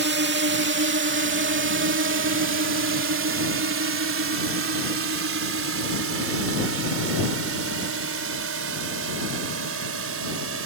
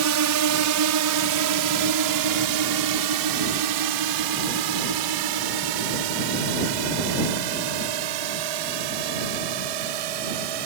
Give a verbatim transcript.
(no speech)